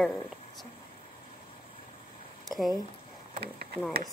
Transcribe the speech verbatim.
third. So, okay, nice.